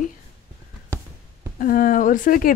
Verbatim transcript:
ஒரு சில